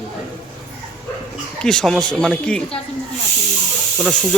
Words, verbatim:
কি সমস্যা, মানে কি কোনো সুযোগ